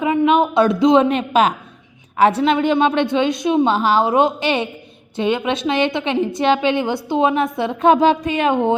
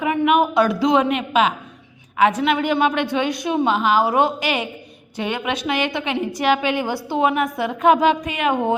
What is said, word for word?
ત્રણ નવ અડધું અને પા. આજના વિડીયોમાં આપણે જોઈશું મહાવરો એક. જોઈએ પ્રશ્ન એક તો કે નીચે આપેલી વસ્તુઓના સરખા ભાગ થયા હોય